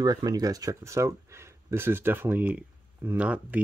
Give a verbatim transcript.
recommend you guys check this out. This is definitely not the